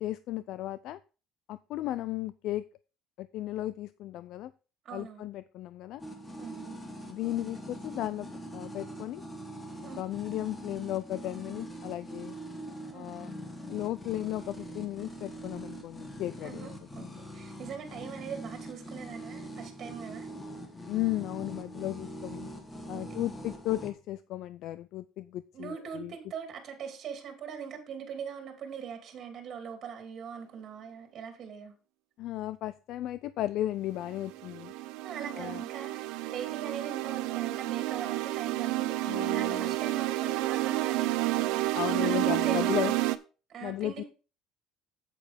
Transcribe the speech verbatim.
చేసుకున్న తర్వాత అప్పుడు మనం కేక్ టిన్నులోకి తీసుకుంటాం గదా! కలుపుకొని అవునవును. పెట్టుకున్నాం గదా! హ్మ్. దీన్ని తీసుకొచ్చి దానిలో ఆహ్, పెట్టుకొని ఒక హ్మ్. మీడియం ఫ్లేమ్‌లో ఒక టెన్ మినిట్స్ అలాగే ఆహ్, లో ఫ్లేమ్‌లో ఒక ఫిఫ్టీన్ మినిట్స్ పెట్టుకున్నామనుకోండి కేక్ రెడీ హుహు. అయిపోతుంది. ఓకే. నిజంగా టైం అనేది బా చూసుకునేదానివా? ఫస్ట్ టైమ్ గదా! హ్మ్. అవును. మధ్యలో చూసుకొని ఆహ్, టూత్ పిక్‌తో టెస్ట్ చేసుకోమంటారు. టూత్ పిక్ గుచ్చి నువ్వు టూత్ ఈ పిక్‌తో అట్లా టెస్ట్ చేసినప్పుడు అది ఇంకా పిండి పిండిగా ఉన్నప్పుడు నీ రియాక్షన్ ఏంటంటే లో లోపల అయ్యో! అనుకున్నావా? ఎలా ఫీల్ అయ్యావు? ఆ! ఫస్ట్ టైమ్ అయితే పర్లేదండి బానే వచ్చింది. అలా కాదు. ఆహ్, ఇంకా బేకింగ్ అనేది ఇంకా ఉంది కదా! ఇంకా బేక్ అవ్వడానికి టైం పడుతుంది. అలాంటి ఫస్ట్ టైమ్ మొమెంట్ ఉన్నవాళ్ళకి అవును. మనం ఏం నిజంగానే. మధ్యలో, చేయాలి? ఆ! మధ్యలో పిండి